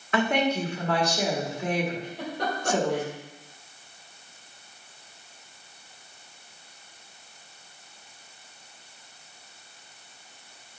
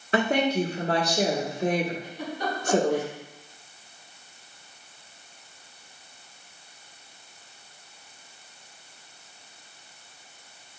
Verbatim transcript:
I thank you for my share of the favor, said Elizabeth.